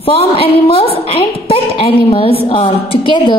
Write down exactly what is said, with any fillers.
Farm animals and pet animals are together